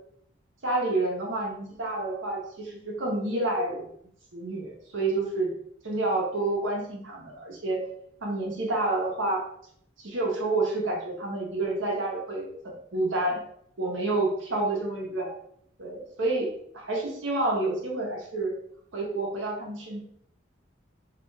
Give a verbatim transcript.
家里人的话，年纪大了的话，其实是更依赖子女，所以就是真的要多多关心他们。而且他们年纪大了的话，其实有时候我是感觉他们一个人在家里会很孤单，我们又飘得这么远，对，所以还是希望有机会还是回国回到他们身边。